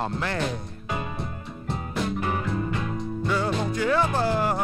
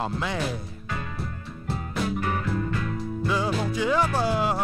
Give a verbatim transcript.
man. Girl, don't you ever